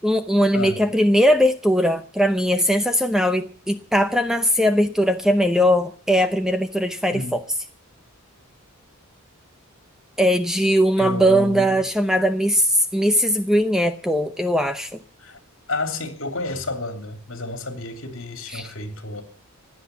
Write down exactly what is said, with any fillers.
Um, um anime que a primeira abertura, pra mim, é sensacional e, e tá pra nascer a abertura que é melhor, é a primeira abertura de Fire Hum, Force. É de uma banda eu. chamada Miss, missus Green Apple, eu acho. Ah, sim, eu conheço a banda, mas eu não sabia que eles tinham feito.